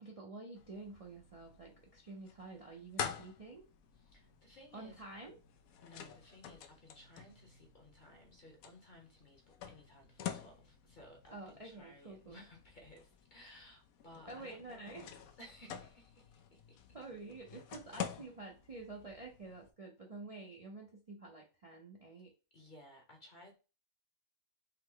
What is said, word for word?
Okay, but what are you doing for yourself? Like, extremely tired. Are you even sleeping? The thing on is, time? No, the thing is, I've been trying to sleep on time. So on time to me is any time before twelve. So I've oh, been okay, trying cool, cool. my best. But oh wait, no, no. Sorry, it's because I sleep at two, so I was like, okay, that's good. But then wait, you're meant to sleep at like ten, eight. Yeah, I tried